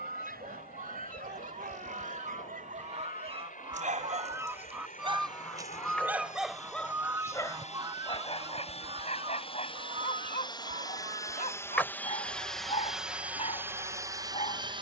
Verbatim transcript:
(no speech)